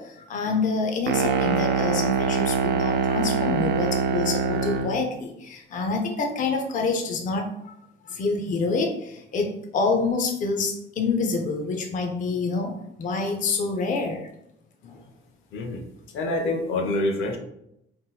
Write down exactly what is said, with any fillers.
And uh, in accepting that uh, some friendships will not transform you but will support you quietly. And I think that kind of courage does not feel heroic, it almost feels invisible, which might be, you know, why it's so rare. Mhm. And I think ordinary friendships